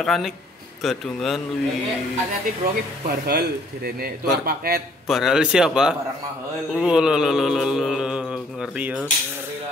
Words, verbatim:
Mekanik gadungan wih. Hati-hati bro, ini barhal direne. Itu Bar paket. Barhal siapa? Barang mahal. Oh, lo lo lo lo lo ngeri ya. Ngeri lah.